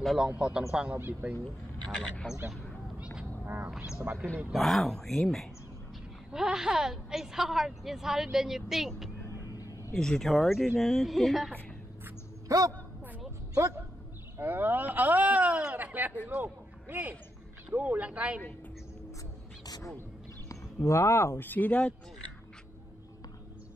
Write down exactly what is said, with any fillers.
แล้วลองพอตอนคว้างเราบิดไปอย่างนี้อ่าลองคล้องกันอ่าสะบัดขึ้นนี่ว้าว Amen Wow it's hard it's harder than you think Is it harder than you think ฮึบฮึบเออเออได้แล้วสิลูกนี่ดูอย่างไรนี่ Wow see that